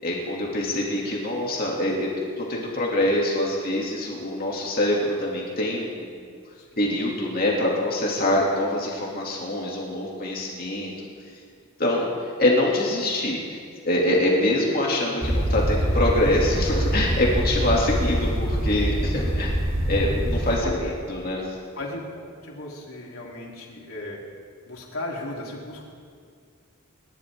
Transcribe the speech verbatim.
É quando eu percebi que, nossa, eh, eu tô tendo progresso, às vezes o o nosso cérebro também tem um período, né, para processar novas informações, um novo conhecimento. Então, é não desistir, é é é mesmo achando que não está tendo progresso, é continuar seguindo, porque, eh, não faz sentido, né. Mas importante você realmente, eh, buscar ajuda, você busca